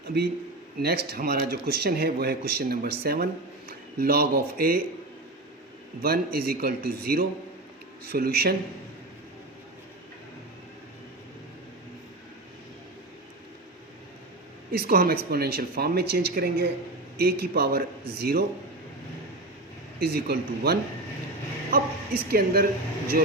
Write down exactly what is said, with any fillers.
अभी नेक्स्ट हमारा जो क्वेश्चन है वो है question number seven. Log of A one is equal to zero. Solution, इसको हम एक्सपोनेंशियल फॉर्म में चेंज करेंगे। ए की power zero is equal to one. अब इसके अंदर जो